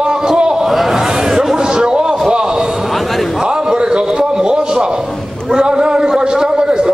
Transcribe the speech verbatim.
Ako, eu disse, ó, vá, abre, capô, moça, o Yanani gostava desse.